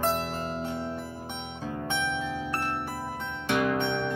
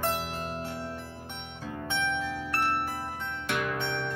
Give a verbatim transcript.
(no speech)